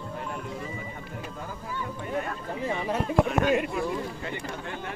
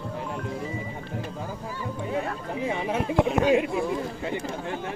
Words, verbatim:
पहिला लोरू में खाते के दारा फाटे पहिला कमी आना नहीं पड़े